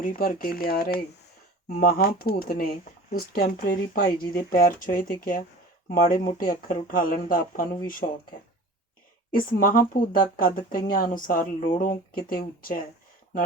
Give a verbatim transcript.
ਭਰ ਕੇ ਲਿਆ ਰਹੇ। ਮਹਾਂਭੂਤ ਨੇ ਉਸ ਟੈਂਪਰੇਰੀ ਭਾਈ ਜੀ ਦੇ ਪੈਰ ਛੋਏ ਤੇ ਕਿਹਾ, ਮਾੜੇ ਮੋਟੇ ਅੱਖਰ ਉਠਾਲਣ ਦਾ ਆਪਾਂ ਨੂੰ ਵੀ ਸ਼ੌਕ ਹੈ। ਇਸ ਮਹਾਂਭੂਤ ਦਾ ਕੱਦ ਕਈਆਂ ਅਨੁਸਾਰ ਲੋੜੋਂ ਕਿਤੇ ਉੱਚਾ ਹੈ,